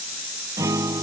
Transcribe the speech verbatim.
(no speech)